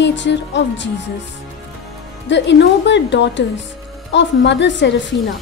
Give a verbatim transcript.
nature of Jesus. The ennobled daughters of Mother Seraphina